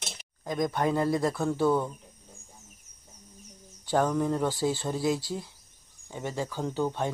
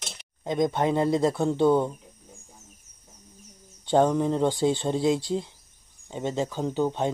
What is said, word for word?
एबे फाइनली देखंतु चाउमीन रोसई सरी जाइछि। एबे देखंतु